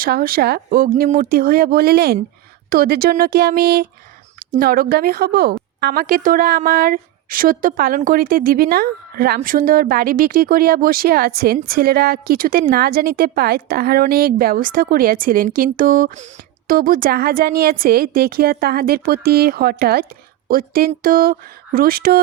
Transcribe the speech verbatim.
সহসা অগ্নিমূর্তি হইয়া বলিলেন, তোদের জন্য কি আমি নরকগামী হব? আমাকে তোরা আমার সত্য পালন করিতে দিবি না? রামসুন্দর বাড়ি বিক্রি করিয়া বসিয়া আছেন। ছেলেরা কিছুতে না জানিতে পায় তাহার অনেক ব্যবস্থা করিয়াছিলেন, কিন্তু তবু যাহা জানিয়াছে দেখিয়া তাহাদের প্রতি হঠাৎ অত্যন্ত রুষ্ট